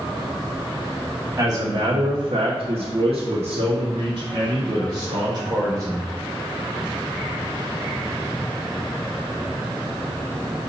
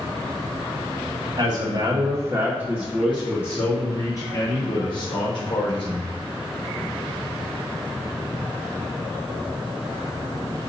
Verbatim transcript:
As a matter of fact, his voice would seldom reach any but a staunch partisan.